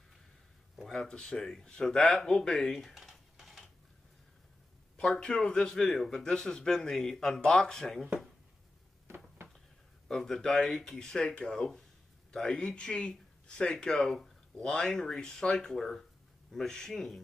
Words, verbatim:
We'll have to see. So that will be part two of this video, but this has been the unboxing of the Daiichi Seiko, Daiichi Seiko line recycler machine.